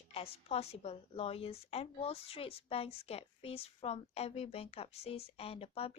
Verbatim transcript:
as possible. Lawyers and Wall Street banks get fees from every bankruptcy, and the public